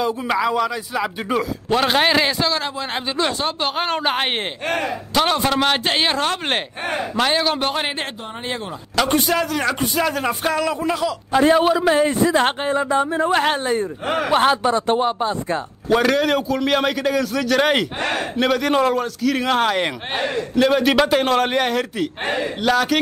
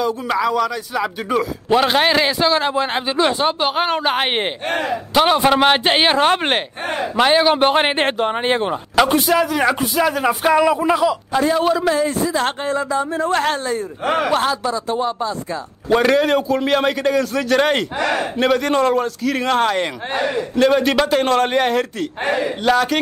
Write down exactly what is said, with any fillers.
ugu macaawaana isla Cabdiduux war khayr isagoon abwaan Cabdiduux soo booqan oo dhacay talo farmaajo iyo roob leh ma iyagoon booqanay dhixi doonaan iyaguna akusaadin akusaadin afka Allah ku naqo ariya war ma haysida haqayla dhaamina waxa la yiri waxaad barata waa baaska wareedo kulmiya may ka dhagan jiray nabadi nolol wal iskiirin ahaayeen nabadi batay nolol yaa herti laakiin